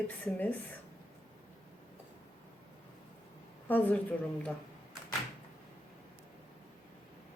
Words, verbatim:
Tepsimiz hazır durumda.